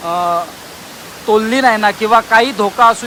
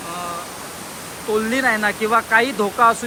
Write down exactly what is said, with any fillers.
तोलली नाही ना किंवा काही धोका असू